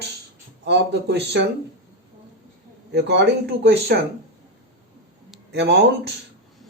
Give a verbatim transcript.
of the question, according to question, amount